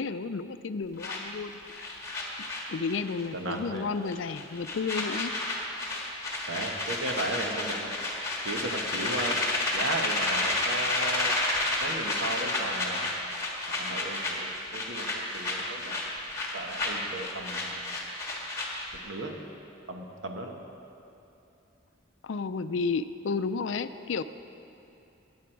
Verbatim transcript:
luôn, đúng là thiên đường đồ ăn luôn. Bởi vì nghe đồn là vừa ngon vừa rẻ vừa tươi nữa. Đấy, cái cái loại này chỉ cho mình chịu thôi, giá thì là cái người so với còn nửa tầm tầm đó. Ồ, bởi vì ừ đúng rồi ấy, kiểu